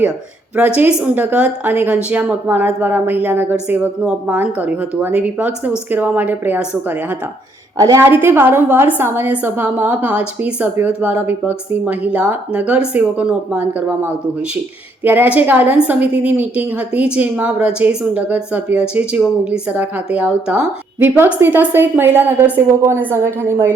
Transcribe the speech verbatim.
બ્રજેશ ઉંડકત અને ઘનશ્યામ મકવાણા દ્વારા મહિલા નગરસેવકનું અપમાન કર્યું હતું અને વિપક્ષને ઉશ્કેરવા માટે પ્રયાસો કર્યા હતા અને આ રીતે વારંવાર સામાન્ય સભામાં ભાજપી સભ્યો દ્વારા વિપક્ષની મહિલા નગરસેવકોનું અપમાન કરવામાં આવતું હોય છે. ત્યારે આજે ગાર્ડન સમિતિની મીટિંગ હતી, જેમાં બ્રજેશ ઉંડકત સભ્ય છે, જેઓ મુગલીસરા ખાતે આવતા વિપક્ષ નેતા સહિત મહિલા નગરસેવકો અને સંગઠનની મહિલા